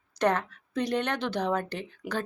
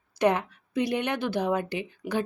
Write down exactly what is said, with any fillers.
त्या पिलेल्या दुधावाटे घट्ट